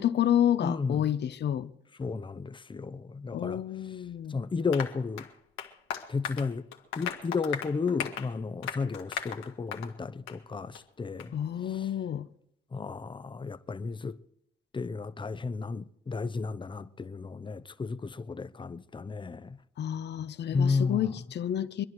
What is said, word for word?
ところうが多いん、でしょそうなんですよ。だう。から、そおー。の井戸を掘る手伝い、い井戸を掘る、まあ、あの作業をしているところを見たりとかして、おー。ああ、やっぱり水っていうのは大変なん、大事なんだなっていうのをね、つくづくそこで感じたね。ああ、それうはすごい貴ん。重な経